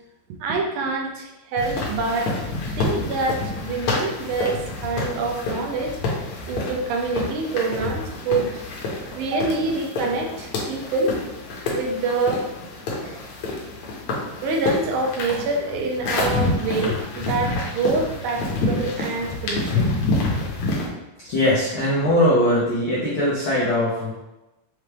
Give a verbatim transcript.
I can't help but think that bringing this kind of knowledge into community programs would really reconnect people with the rhythms of nature in a way that's both practical and spiritual. Yes, and moreover, the ethical side of